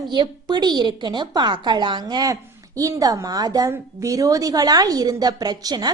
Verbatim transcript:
எப்படி இருக்குன்னு பார்க்கலாங்க. இந்த மாதம் விரோதிகளால் இருந்த பிரச்சனை